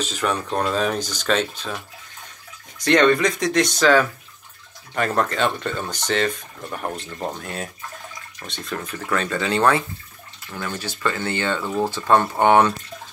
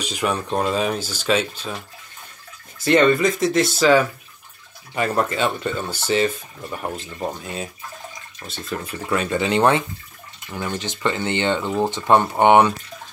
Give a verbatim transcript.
Just around the corner there, he's escaped. Uh, so yeah, we've lifted this uh, bag and bucket up, we put it on the sieve, got the holes in the bottom here, obviously filtering through the grain bed anyway, and then we just put in the, uh, the water pump on.